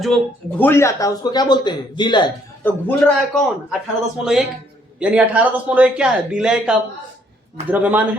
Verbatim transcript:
जो घुल जाता है उसको क्या बोलते हैं? विलय। तो घुल रहा है कौन? अठारह दशमलव एक, यानी अठारह दशमलव एक क्या है? विलय का द्रव्यमान है।